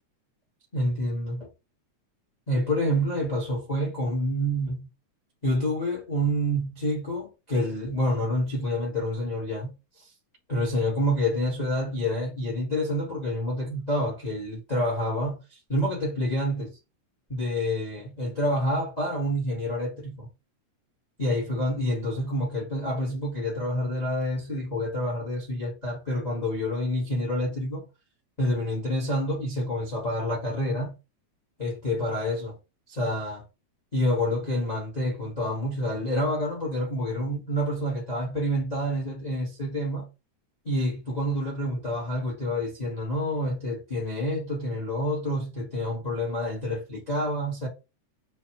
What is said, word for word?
entiendo. Eh, por ejemplo, me pasó fue con... Yo tuve un chico que, el- bueno, no era un chico, obviamente era un señor ya, pero el señor como que ya tenía su edad y era, y era interesante porque él mismo te contaba que él trabajaba, lo mismo que te expliqué antes, de, él trabajaba para un ingeniero eléctrico. Y ahí fue cuando, y entonces como que él pe- al principio quería trabajar de la de eso y dijo voy a trabajar de eso y ya está, pero cuando vio lo del ingeniero eléctrico, le terminó interesando y se comenzó a pagar la carrera este, para eso. O sea, y me acuerdo que el man te contaba mucho, o sea, él era bacano porque era como que era un- una persona que estaba experimentada en ese, en ese tema, y tú cuando tú le preguntabas algo, él te iba diciendo, no, este tiene esto, tiene lo otro, si te tenías un problema, él te lo explicaba, o sea,